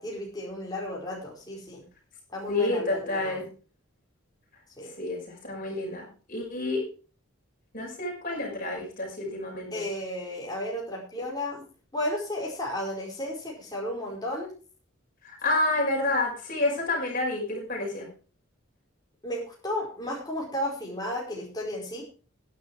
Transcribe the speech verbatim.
Ir, viste, un largo rato, sí, sí. Está muy sí, buena. Total. Sí. sí, esa está muy linda. Y no sé cuál otra he visto así últimamente. Eh, a ver, otra piola. Bueno, no sé, esa adolescencia que se habló un montón. Ah, es verdad, sí, eso también la vi, ¿qué te pareció? Me gustó más cómo estaba filmada que la historia en sí.